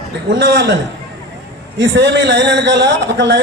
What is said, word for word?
ఉన్న వాళ్ళని ఈ సేమ్ ఈ లైన్ వెనకాల ఒక లైన్